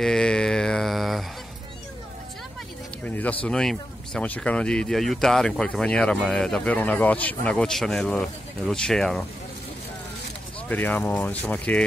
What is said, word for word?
E... quindi adesso noi stiamo cercando di, di aiutare in qualche maniera, ma è davvero una goccia, una goccia nel, nell'oceano. Speriamo insomma che